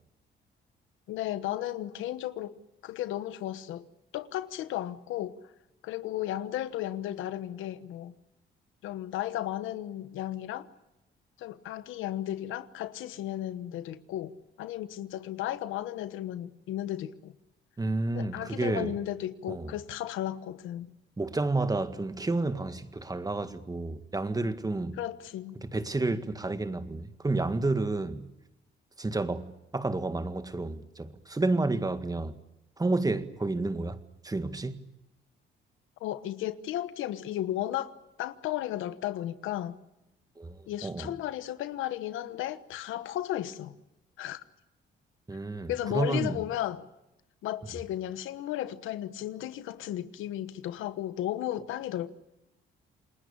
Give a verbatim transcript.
네, 나는 개인적으로 그게 너무 좋았어. 똑같지도 않고, 그리고 양들도 양들 나름인 게, 뭐, 좀 나이가 많은 양이랑 좀 아기 양들이랑 같이 지내는 데도 있고, 아니면 진짜 좀 나이가 많은 애들만 있는 데도 있고, 근데 음, 아기들만 그게, 있는 데도 있고, 어, 그래서 다 달랐거든. 목장마다 좀 키우는 방식도 달라가지고 양들을 좀 그렇지. 이렇게 배치를 좀 다르겠나 보네. 그럼 양들은 진짜 막 아까 너가 말한 것처럼 진짜 막 수백 마리가 그냥 한 곳에 거기 있는 거야? 주인 없이? 어, 이게 띄엄띄엄, 이게 워낙 땅덩어리가 넓다 보니까, 이게 어, 수천 어. 마리, 수백 마리긴 한데, 다 퍼져 있어. 음, 그래서 멀리서 그러면 보면, 마치 그냥 식물에 붙어 있는 진드기 같은 느낌이기도 하고, 너무 땅이 넓,